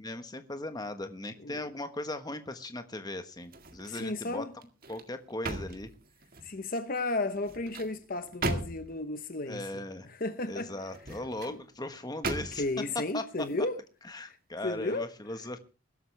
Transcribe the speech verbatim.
mesmo sem fazer nada. Nem que tenha alguma coisa ruim pra assistir na T V, assim. Às vezes Sim, a gente só... bota qualquer coisa ali. Sim, só pra, só pra preencher o espaço do vazio, do, do silêncio. É, exato. Ô, louco, que profundo isso. Que isso, hein? Você viu? Caramba, filosofia.